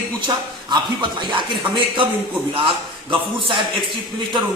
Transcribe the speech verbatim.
पूछा, आप ही बताइए आखिर हमें कब इनको मिला? गफूर साहब एक्स चीफ मिनिस्टर